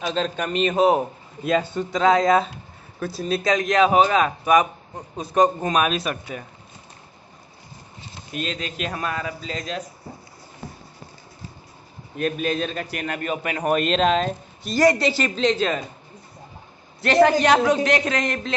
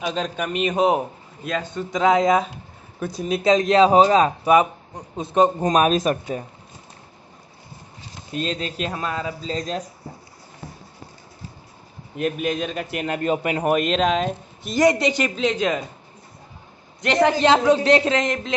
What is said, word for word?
अगर कमी हो या सुतरा या कुछ निकल गया होगा तो आप उसको घुमा भी सकते हैं। ये देखिए हमारा ब्लेजर, ये ब्लेजर का चेन अभी ओपन हो ही रहा है। ये देखिए ब्लेजर, जैसा कि आप लोग देख रहे हैं ब्लेजर